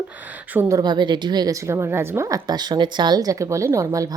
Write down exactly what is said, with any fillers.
সুন্দরভাবে রেডি হয়ে গেছিলো আমার রাজমা, আর তার সঙ্গে চাল যাকে বলে নর্মাল ভাত।